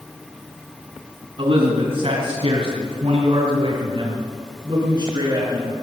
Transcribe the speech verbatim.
Elizabeth sat scarcely twenty yards away from them, looking straight at me.